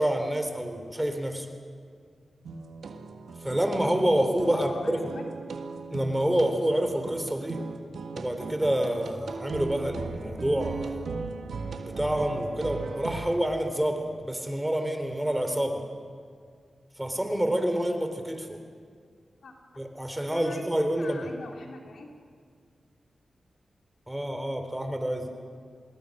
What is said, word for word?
على الناس او شايف نفسه. فلما هو واخوه بقى عرفوا لما هو واخوه عرفوا القصه دي، وبعد كده عملوا بقى الموضوع بتاعهم وكده، راح هو عامل ظابط بس من ورا مين؟ من ورا العصابه. فصمم الراجل ان هو يربط في كتفه عشان هو يشوفه هيقول له اه اه بتاع احمد عز.